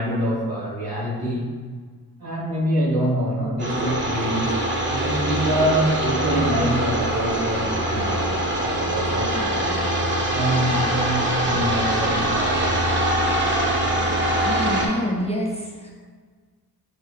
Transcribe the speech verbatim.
kind of uh, reality. And maybe I don't know, you know, digital screens, these are literally meant to hold your hand and also turn into images. And yeah, yes.